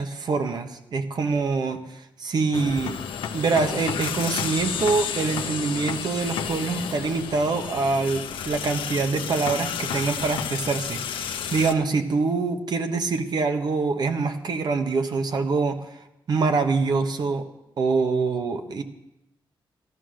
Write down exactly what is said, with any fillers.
formas. Es como si, verás, el, el conocimiento, el entendimiento de los pueblos está limitado a la cantidad de palabras que tengan para expresarse. Digamos, si tú quieres decir que algo es más que grandioso, es algo maravilloso o